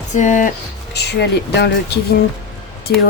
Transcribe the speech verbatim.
Je suis allée dans le Kevin Théo